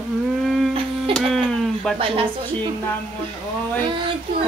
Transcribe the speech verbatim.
Hmm, batucing namun, oy.